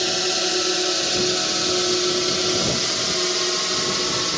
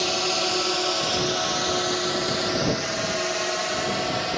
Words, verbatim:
(no speech)